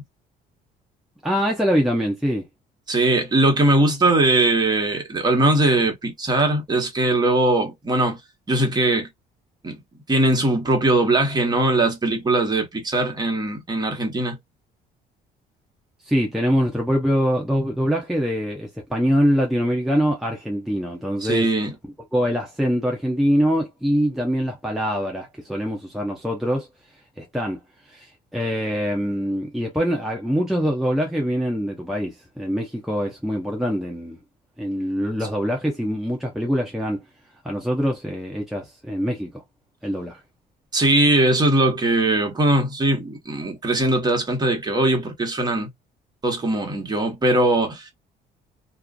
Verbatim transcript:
Ah, esa la vi también, sí. Sí, lo que me gusta de, de- al menos de Pixar, es que luego, bueno, yo sé que tienen su propio doblaje, ¿no? Las películas de Pixar en, en Argentina. Sí, tenemos nuestro propio do- doblaje de es español latinoamericano argentino. Entonces, Sí, un poco el acento argentino y también las palabras que solemos usar nosotros están. Eh, y después a- muchos do- doblajes vienen de tu país. En México es muy importante en, en los doblajes y muchas películas llegan a nosotros eh, hechas en México, el doblaje. sí, eso es lo que, bueno, sí, mm, creciendo te das cuenta de que, oye, ¿por qué suenan todos como yo? Pero